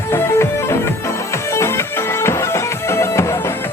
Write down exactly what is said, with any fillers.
(no speech)